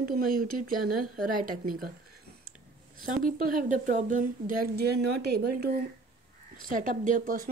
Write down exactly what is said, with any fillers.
To my YouTube channel Rai Technical. Some people have the problem that they are not able to set up their personal